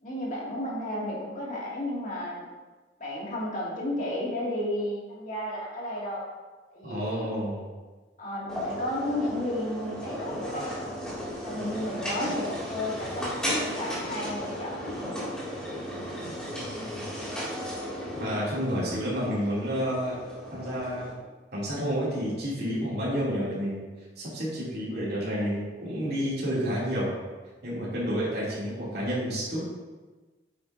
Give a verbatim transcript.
Nếu như bạn muốn mang theo thì cũng có thể, nhưng mà bạn không cần chứng chỉ để đi tham gia lặn ở đây đâu. Tại vì Ồ. ờ, sẽ có hướng dẫn viên đầy đủ cho bạn. Cho nên mình nói thì tôi sẽ có khoảng là hai lựa chọn. À, cho mình hỏi xíu nữa, mà mình muốn ờ, tham gia ngắm san hô ấy, thì chi phí khoảng bao nhiêu nhỉ? Để mình sắp xếp chi phí, bởi đợt này mình cũng đi chơi khá nhiều, nhưng phải cân đối lại tài chính của cá nhân một chút.